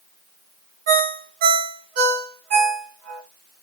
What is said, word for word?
(no speech)